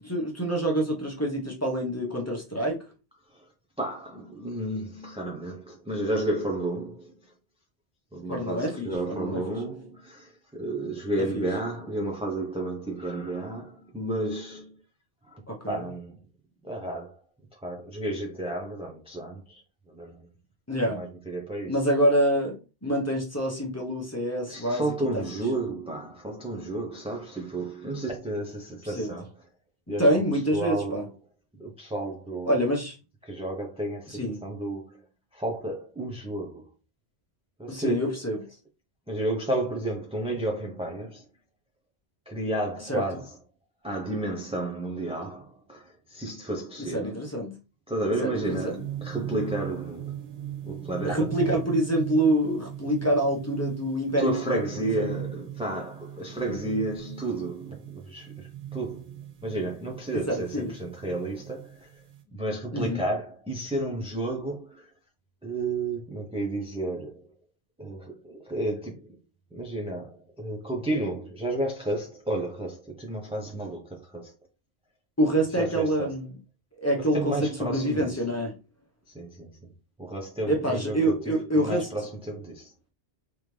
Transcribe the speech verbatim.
Tu, tu não jogas outras coisitas para além de Counter-Strike? Pá, hum, raramente. Mas eu já joguei Fórmula um. Fórmula F? Jogava Fórmula um. Uh, joguei N B A. Joguei uma fase que também tive N B A. Mas... Ok. Pá, é raro. Muito raro. Joguei G T A, mas há muitos anos. Yeah. Mais me para isso. Mas agora mantens-te só assim pelo C S? Falta um jogo, pá. Falta um jogo, sabes? Tipo, eu não sei se tens essa sensação. Tenho, muitas pessoal, vezes, pá. O pessoal do, Olha, mas... que joga tem essa sensação do... Falta um jogo. Eu Sim, eu percebo. Mas eu gostava, por exemplo, de um Age of Empires criado certo. quase à dimensão mundial. Se isto fosse possível. Isso era interessante. Estás a ver? Imagina, replicar o... O planeta. Replicar, por exemplo, replicar a altura do Império. A freguesia, pá, as freguesias, tudo. Tudo. Imagina, não precisa Exato, de ser cem por cento sim. realista, mas replicar uhum. e ser um jogo, uh, como é que eu ia dizer? Uh, é, tipo, imagina, uh, contínuo. Já jogaste Rust? Olha, Rust, eu tive uma fase maluca de Rust. O Rust é, aquela, é aquele conceito de sobrevivência, não é? Sim, sim, sim. O Rust é o Epá, eu, eu, eu, eu mais Rust... próximo tempo disso.